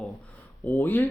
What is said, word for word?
오일